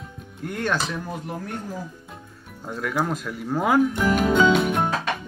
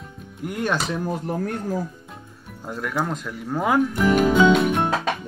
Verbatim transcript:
Y hacemos lo mismo. Agregamos el limón.